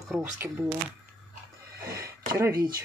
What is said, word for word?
Покровске было. Вчера вечером.